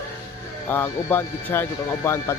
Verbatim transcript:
Ang uh, uban gitsay jud ang uban